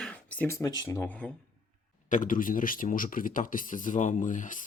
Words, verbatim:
Всім смачного. Так, друзі, нарешті можу привітатися з вами